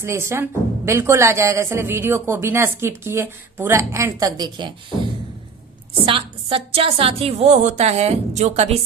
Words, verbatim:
Translation बिल्कुल आ जाएगा, इसलिए वीडियो को बिना स्किप किए पूरा एंड तक देखें। सा, सच्चा साथी वो होता है जो कभी